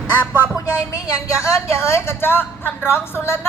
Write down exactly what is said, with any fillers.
อ่ะปอผู้ใหญ่มีอย่างอย่าเอิ้นอย่าเอ้ยกระเจาะท่านรองสุรนันท์